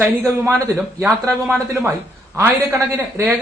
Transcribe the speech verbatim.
സൈനിക വിമാനത്തിലും യാത്രാ വിമാനത്തിലുമായി ആയിരക്കണക്കിന് രേഖ